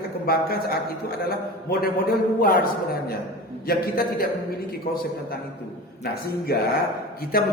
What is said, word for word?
kembangkan saat itu adalah model-model luar sebenarnya, yang kita tidak memiliki konsep tentang itu. Nah, sehingga kita